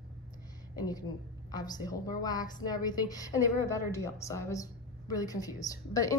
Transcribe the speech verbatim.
And you can obviously hold more wax and everything. And they were a better deal, so I was really confused. But in